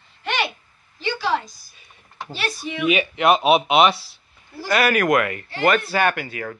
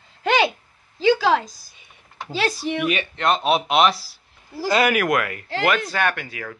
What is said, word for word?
Hey, you guys. Yes, you. Yeah, uh, of us. Listen. Anyway, Any what's happened here?